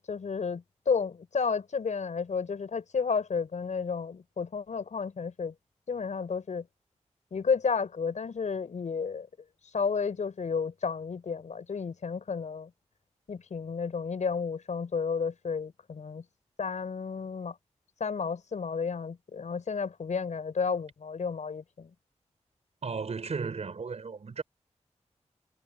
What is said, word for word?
就是冻，在我这边来说，就是它气泡水跟那种普通的矿泉水基本上都是一个价格，但是也稍微就是有涨一点吧。就以前可能一瓶那种一点五升左右的水，可能三毛、三毛、四毛的样子，然后现在普遍感觉都要五毛、六毛一瓶。哦，对，确实是这样。我感觉我们这。